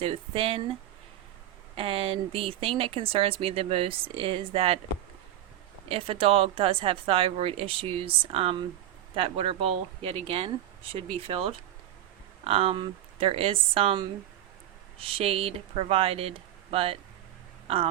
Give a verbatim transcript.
so thin. And the thing that concerns me the most is that if a dog does have thyroid issues, um, that water bowl, yet again, should be filled. Um, there is some shade provided, but